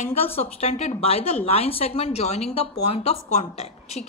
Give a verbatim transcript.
Angle subtended by the line segment joining the point of contact. ठीक